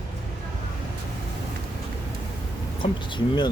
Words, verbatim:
컴퓨터 뒷면